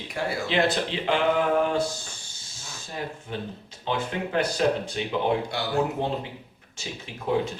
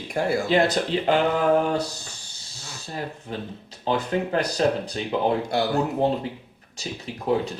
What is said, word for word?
K or? Yeah, t- uh, seven. I think they're seventy, but I oh, wouldn't want to be particularly quoted